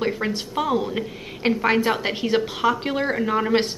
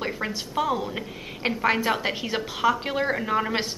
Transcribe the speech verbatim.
boyfriend's phone and finds out that he's a popular anonymous